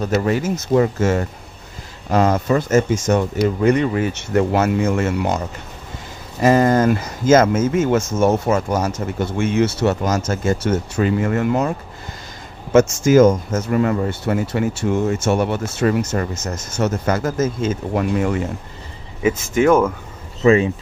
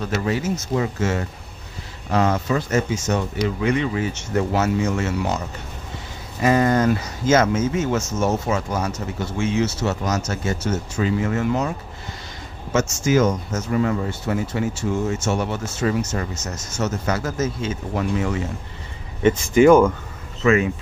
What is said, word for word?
So the ratings were good. Uh, first episode, it really reached the one million mark. And yeah, maybe it was low for Atlanta because we used to Atlanta get to the three million mark. But still, let's remember, it's twenty twenty-two. It's all about the streaming services. So the fact that they hit one million, it's still pretty impressive.